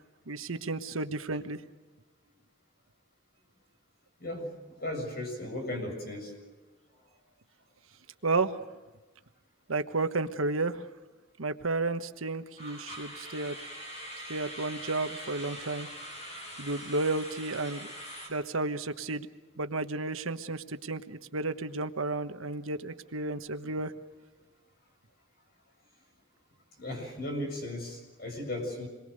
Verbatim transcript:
we see things so differently. Yeah, that's interesting. What kind of things? Well, like work and career, my parents think you should stay at stay at one job for a long time, build loyalty, and that's how you succeed. But my generation seems to think it's better to jump around and get experience everywhere. That makes sense. I see that too.